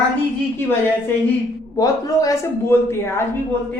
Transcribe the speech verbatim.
गांधी जी की वजह से ही बहुत लोग ऐसे बोलते हैं, आज भी बोलते हैं